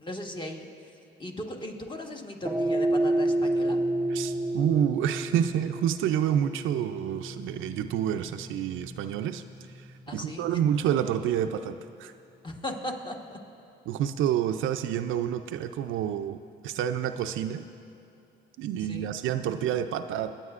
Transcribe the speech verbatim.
No sé si hay... ¿Y tú, ¿y tú conoces mi tortilla de patata española? Uh, justo yo veo muchos eh, youtubers así españoles y justo hablan ¿Así? mucho de la tortilla de patata. Justo estaba siguiendo a uno que era como, estaba en una cocina y hacían Sí. tortilla de patata